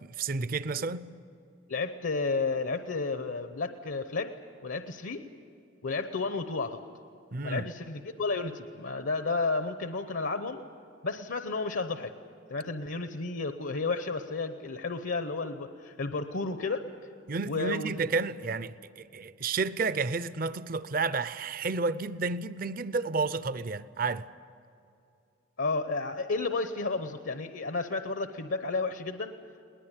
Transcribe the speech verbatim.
في سندكيت مثلا. لعبت لعبت بلاك فلاج ولعبت ثلاثة ولعبت واحد و اتنين اعتقد. ما لعبتش سندكيت ولا يونيتي. ده ده ممكن ممكن العبهم، بس سمعت ان هو مش افضل حاجه. سمعت ان يونيتي دي هي وحشه، بس هي الحلو فيها اللي هو الباركور وكده. يونيتي ده كان يعني الشركه جهزت انها تطلق لعبه حلوه جدا جدا جدا وبوظتها بايديها عادي. اه ايه اللي بايظ فيها بقى بالظبط؟ يعني انا سمعت برضك فيدباك عليها وحش جدا.